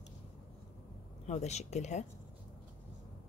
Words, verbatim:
هذا شكلها.